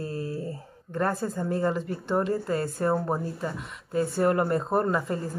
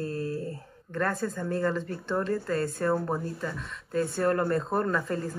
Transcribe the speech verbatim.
Eh, gracias, amiga Luz Victoria. Te deseo un bonita, te deseo lo mejor, una feliz